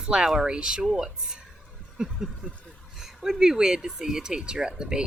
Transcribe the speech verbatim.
flowery shorts. Would be weird to see your teacher at the beach.